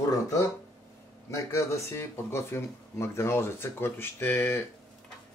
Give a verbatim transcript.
фурната. Нека да си подготвим магденозеца, който ще